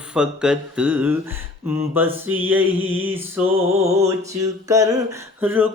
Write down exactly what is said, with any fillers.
फ़कत बस यही सोच कर रुक